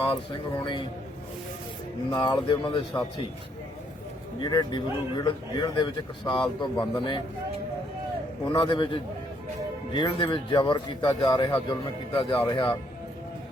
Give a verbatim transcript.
ਲਾਲ ਸਿੰਘ ਹੋਣੀ ਨਾਲ ਦੇ ਉਹਨਾਂ ਦੇ ਸਾਥੀ ਜਿਹੜੇ ਡਿਬਰੂਗੜ੍ਹ ਜੇਲ੍ਹ ਦੇ ਵਿੱਚ ਇੱਕ ਸਾਲ ਤੋਂ ਬੰਦ ਨੇ, ਉਹਨਾਂ ਦੇ ਵਿੱਚ ਜੇਲ੍ਹ ਦੇ ਵਿੱਚ ਜ਼ਬਰ ਕੀਤਾ ਜਾ ਰਿਹਾ, ਜ਼ੁਲਮ ਕੀਤਾ ਜਾ ਰਿਹਾ।